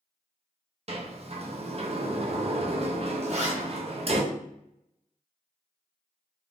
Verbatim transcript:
(no speech)